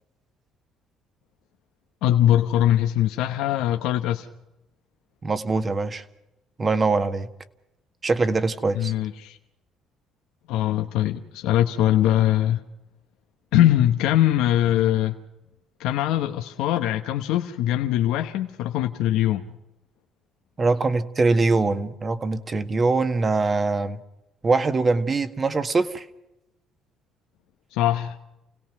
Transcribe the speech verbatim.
أكبر قارة من حيث المساحة قارة آسيا. مظبوط يا باشا. الله ينور عليك. شكلك دارس كويس. ماشي. اه طيب أسألك سؤال بقى. كم آه، كم عدد الأصفار، يعني كم صفر جنب الواحد في رقم التريليون؟ رقم التريليون رقم التريليون آه، واحد وجنبيه اتناشر صفر. صح.